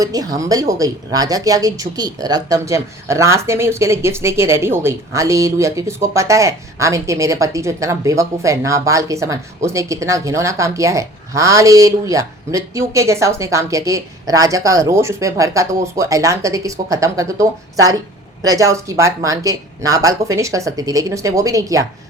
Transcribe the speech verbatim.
इतनी हम्बल हो गई, राजा के आगे झुकी रक्तमजम, रास्ते में ही उसके लिए गिफ्ट्स लेके रेडी हो गई। हालेलुया, क्योंकि उसको पता है आमीन कि मेरे पति जो इतना बेवकूफ़ है, नाबाल के समान, उसने कितना घिनौना काम किया है। हालेलुया, मृत्यु के जैसा उसने काम किया कि राजा का रोष उस पर भड़का तो वो उसको ऐलान कर दे कि इसको ख़त्म कर दो, तो सारी प्रजा उसकी बात मान के नाबाल को फिनिश कर सकती थी, लेकिन उसने वो भी नहीं किया।